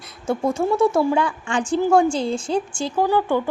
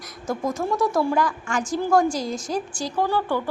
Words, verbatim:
তো প্রথমত তোমরা আজিমগঞ্জে এসে যে কোনো টোটো